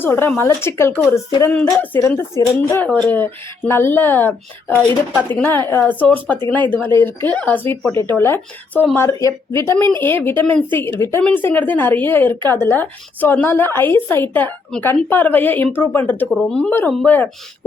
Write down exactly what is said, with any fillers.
சொல்கிறேன். மலச்சிக்கலுக்கு ஒரு சிறந்த சிறந்த சிறந்த ஒரு நல்ல இது பார்த்திங்கன்னா சோர்ஸ் பார்த்திங்கன்னா இது வந்து இருக்குது ஸ்வீட் பொட்டேட்டோவில். ஸோ மர் எப் vitamin A, vitamin C, vitamin சிங்கிறது நிறைய இருக்குது அதில். ஸோ அதனால் ஐ சைட்டை, கண் பார்வையை இம்ப்ரூவ் பண்ணுறதுக்கு ரொம்ப ரொம்ப